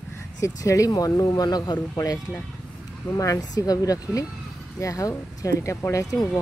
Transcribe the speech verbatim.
से छेली मन मन घर को पलि आसला मु मानसिक भी रखिली जहाँ छेलीटा पलि आसी।